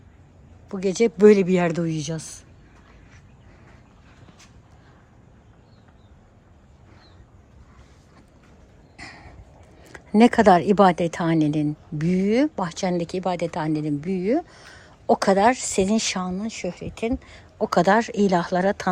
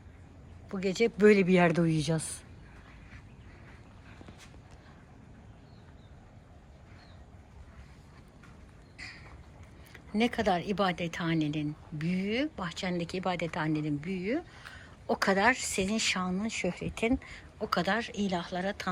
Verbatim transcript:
Bu gece böyle bir yerde uyuyacağız. Ne kadar ibadethanenin büyüğü, bahçendeki ibadethanenin büyüğü, o kadar senin şanın, şöhretin, o kadar ilahlara tan